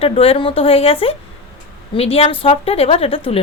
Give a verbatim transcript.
একটা ডোয়ের মতো হয়ে গেছে, মিডিয়াম সফটের। এবার এটা তুলে